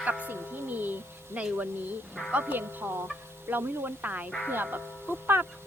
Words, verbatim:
กับสิ่งที่มีในวันนี้ก็เพียงพอเราไม่รู้วันตายเผื่อแบบปุ๊บปั๊บ